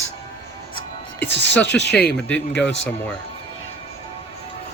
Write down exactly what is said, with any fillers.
It's such a shame it didn't go somewhere.